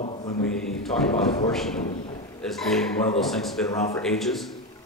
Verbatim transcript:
When we talk about abortion as being one of those things that's been around for ages,